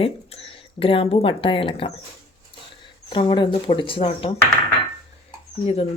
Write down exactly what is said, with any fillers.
ഗ്രാമ്പൂ പട്ട ഏലക്ക ഇത്രയും കൂടെ ഒന്ന് പൊടിച്ചതാട്ടോ. ഇനി ഇതൊന്ന്